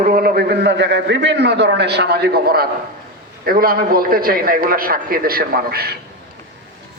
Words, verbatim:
শুরু হলো বিভিন্ন জায়গায় বিভিন্ন ধরনের সামাজিক অপরাধ। এগুলো আমি বলতে চাই না, এগুলো সাক্ষী দেশের মানুষ।